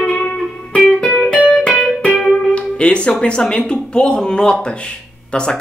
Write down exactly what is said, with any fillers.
Esse é o pensamento por notas, tá sacando?